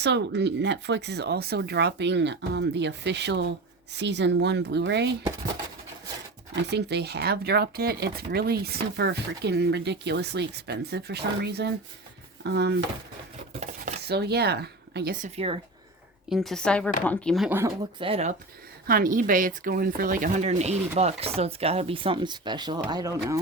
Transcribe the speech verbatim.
So Netflix is also dropping um, the official season one Blu-ray. I think they have dropped it. It's really super freaking ridiculously expensive for some reason. Um, so yeah, I guess if you're into Cyberpunk, you might want to look that up. On eBay, it's going for like one hundred eighty bucks, so it's got to be something special. I don't know.